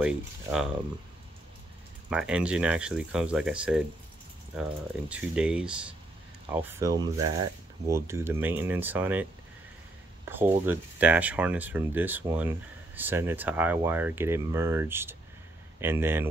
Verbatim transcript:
weight. Um, my engine actually comes, like I said, uh, in two days. I'll film that. We'll do the maintenance on it, pull the dash harness from this one, send it to iWire, get it merged, and then